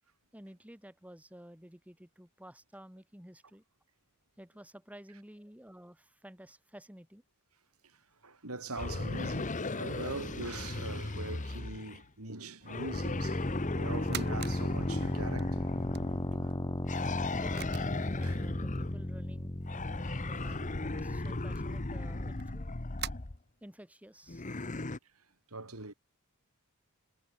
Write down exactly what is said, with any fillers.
in Italy that was uh, dedicated to pasta making history. It was surprisingly uh, fantas- fascinating. That sounds amazing. I love those uh, quirky niche museums. They often have so much character. Absolutely, and the people running them are so passionate. Uh, it's infectious. Totally.